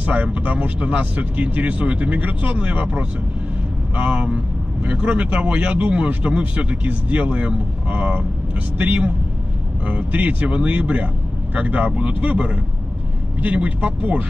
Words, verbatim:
Потому что нас все-таки интересуют иммиграционные вопросы. Кроме того, я думаю, что мы все-таки сделаем стрим третьего ноября, когда будут выборы, где-нибудь попозже.